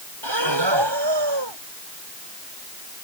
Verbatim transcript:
(no speech)